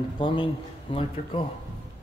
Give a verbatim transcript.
Plumbing, electrical.